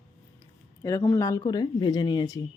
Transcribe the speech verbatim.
এরকম লাল করে ভেজে নিয়েছি।